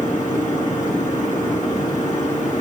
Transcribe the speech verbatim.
(no speech)